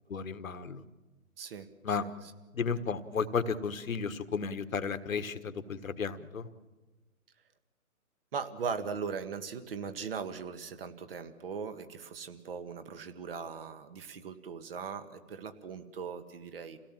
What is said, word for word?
Fuori in ballo. Sì, sì, Ma sì. dimmi un po', vuoi qualche consiglio su come aiutare la crescita dopo il trapianto? Ma guarda, allora, innanzitutto immaginavo ci volesse tanto tempo e che fosse un po' una procedura difficoltosa e per l'appunto ti direi